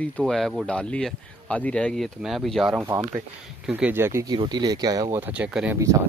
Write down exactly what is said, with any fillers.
तो है वो डाल ली है, आधी रह गई है। तो मैं अभी जा रहा हूँ फार्म पे क्योंकि जैकी की रोटी लेके आया हुआ था, चेक करें अभी साथ